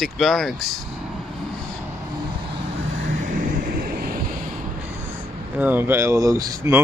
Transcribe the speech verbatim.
plastic bags. Oh, I bet all those